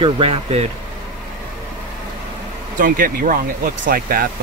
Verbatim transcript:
rapid. Don't get me wrong, it looks like that, but